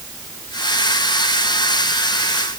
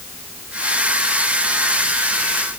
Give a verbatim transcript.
(no speech)